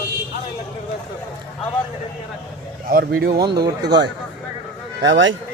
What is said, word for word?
আবার ভিডিও বন্ধ করতে কয়। হ্যাঁ ভাই।